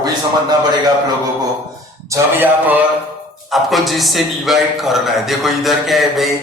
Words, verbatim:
भी समझना पड़ेगा आप लोगों को। जब यहाँ पर आपको जिससे डिवाइड करना है, देखो इधर क्या है भाई,